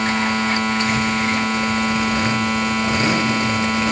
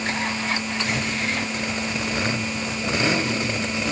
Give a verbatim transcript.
(no speech)